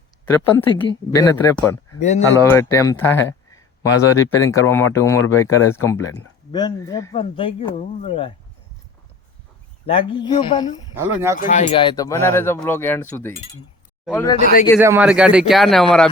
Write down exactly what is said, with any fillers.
ત્રેપન થઈ ગઈ બે ને ત્રેપન હાલો હવે ટાઈમ થાય મારો રિપેરિંગ કરવા માટે ઉમરભાઈ કરે છે કમ્પ્લેન બેન ત્રેપન થઈ ગયું ઉમરભાઈ લાગી ગયું પાનું હાલો ન્યા કરી ગાય તો બના રહેજો બ્લોગ એન્ડ સુધી ઓલરેડી થઈ ગઈ છે અમારી ગાડી ક્યાં ને અમારા